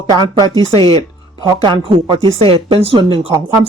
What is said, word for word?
การปฏิเสธเพราะการถูกปฏิเสธเป็นส่วนหนึ่งของความ